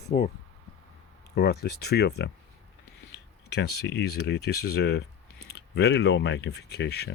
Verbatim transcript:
four, or at least three of them. You can see easily this is a very low magnification.